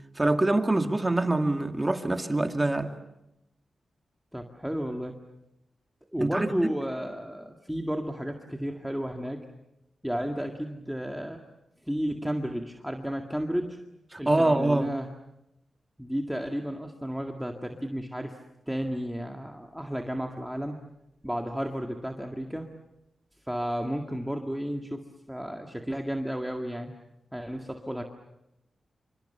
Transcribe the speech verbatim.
فلو كده ممكن نظبطها ان احنا ن- نروح في نفس الوقت ده يعني. طب حلو والله. انت عارف وبرضو إيه؟ آه، في برضو حاجات كتير حلوة هناك. يعني انت اكيد آه، في كامبريدج، عارف جامعة كامبريدج اللي كانوا اه عاملين اه. لها، دي تقريبا اصلا واخدة ترتيب مش عارف تاني آه، احلى جامعة في العالم بعد هارفارد بتاعت امريكا. فممكن برضو ايه نشوف آه، شكلها جامد قوي قوي يعني. انا نفسي ادخلها.